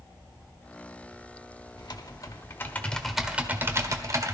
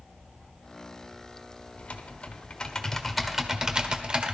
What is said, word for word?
(no speech)